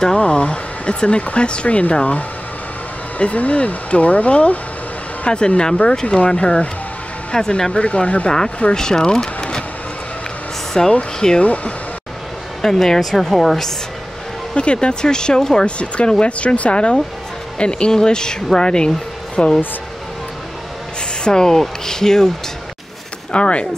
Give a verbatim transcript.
doll. It's an equestrian doll. Isn't it adorable? Has a number to go on her, has a number to go on her back for a show. So cute. And there's her horse. Look at, that's her show horse. It's got a Western saddle and English riding clothes. So cute. All right,